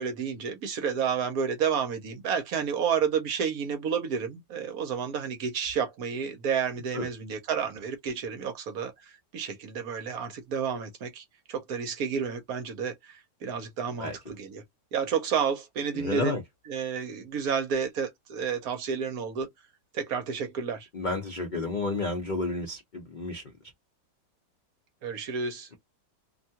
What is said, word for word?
Öyle deyince bir süre daha ben böyle devam edeyim. Belki, hani, o arada bir şey yine bulabilirim. Eee, o zaman da, hani, geçiş yapmayı değer mi Evet. değmez mi diye kararını verip geçerim. Yoksa da bir şekilde böyle artık devam etmek, çok da riske girmemek bence de birazcık daha Belki mantıklı de. geliyor. Ya, çok sağ ol, beni Ne dinledin. demek. Eee, güzel de te eee, tavsiyelerin oldu. Tekrar teşekkürler. Ben teşekkür ederim. Umarım yardımcı olabilmiş mişimdir. Görüşürüz.